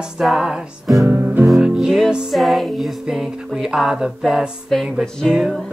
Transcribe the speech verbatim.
stars. You say you think we are the best thing, but you